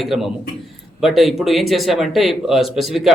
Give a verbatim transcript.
కార్యక్రమము. బట్ ఇప్పుడు ఏం చేసామంటే స్పెసిఫిక్గా